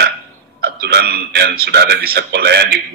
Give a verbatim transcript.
aturan yang sudah ada di sekolah di